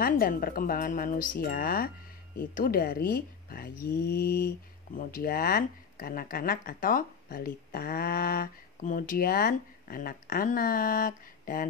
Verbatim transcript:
dan perkembangan manusia itu dari bayi, kemudian kanak-kanak atau balita, kemudian anak-anak, dan